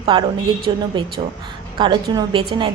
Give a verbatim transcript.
পারো নিজের জন্য বেচো, কারোর জন্য বেচে নেয়